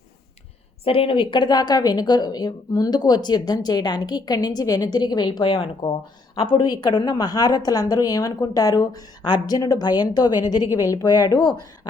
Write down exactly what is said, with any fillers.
సరే నువ్వు ఇక్కడ దాకా వెనుక ముందుకు వచ్చి యుద్ధం చేయడానికి ఇక్కడి నుంచి వెనుతిరిగి వెళ్ళిపోయావు అనుకో, అప్పుడు ఇక్కడున్న మహారథులందరూ ఏమనుకుంటారు, అర్జునుడు భయంతో వెనుదిరిగి వెళ్ళిపోయాడు,